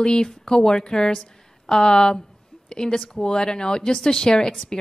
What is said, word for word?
leave coworkers uh, in the school, I don't know, just to share experience.